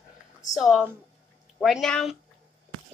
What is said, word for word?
So um, right now